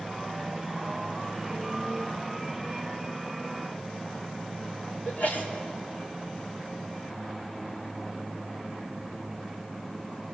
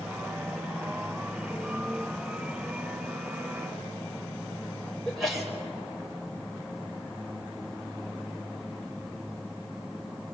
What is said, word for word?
(no speech)